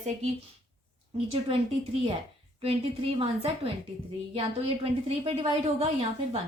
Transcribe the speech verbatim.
जैसे कि ये जो ट्वेंटी थ्री है, ट्वेंटी थ्री वन सा ट्वेंटी थ्री, या तो ये ट्वेंटी थ्री पे डिवाइड होगा या फिर वन